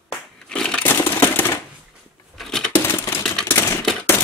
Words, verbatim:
(no speech)